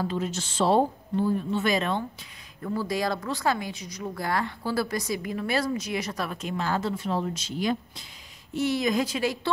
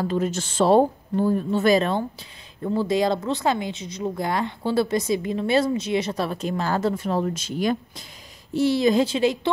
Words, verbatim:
armadura de sol no, no verão. Eu mudei ela bruscamente de lugar. Quando eu percebi, no mesmo dia já estava queimada, no final do dia. E eu retirei